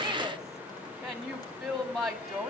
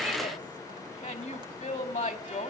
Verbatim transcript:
Can you fill my donut?